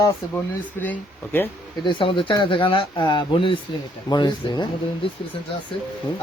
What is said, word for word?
আছে বর্নির স্প্রিং। ওকে, এটা হচ্ছে আমাদের চায়না থেকে আনা বর্নির স্প্রিং। এটা বর্নির স্প্রিং আমাদের ডিসপ্লে সেন্টার আছে।